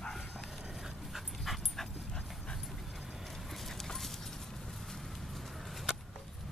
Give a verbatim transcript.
(no speech)